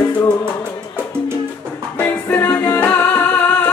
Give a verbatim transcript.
Me extrañará.